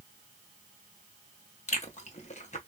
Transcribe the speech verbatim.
(no speech)